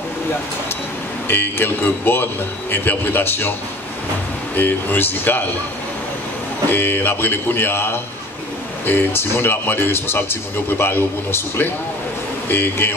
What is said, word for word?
et quelques bonnes interprétations et musicales. Et après les Kounia, et Timon a demandé responsable Timon de préparer pour nous souffler. Et